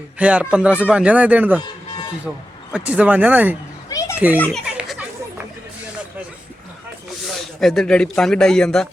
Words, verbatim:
ਹਜ਼ਾਰ ਪੰਦਰਾਂ ਸੌ ਬਣ ਜਾਂਦਾ ਇਹ ਦਿਨ ਦਾ? ਪੱਚੀ ਸੌ ਪੱਚੀ ਸੌ ਬਣ ਜਾਂਦਾ ਇਹ। ਠੀਕ। ਇੱਧਰ ਡੈਡੀ ਪਤੰਗ ਡਾਈ ਜਾਂਦਾ।